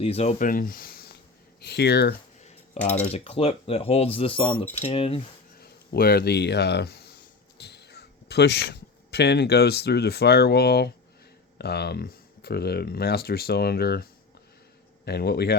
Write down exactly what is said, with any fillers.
these open here. Uh, there's a clip that holds this on the pin where the uh, push pin goes through the firewall um, for the master cylinder. And what we have